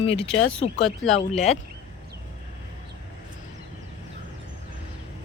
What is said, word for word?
मिरच्या सुकत लावल्यात.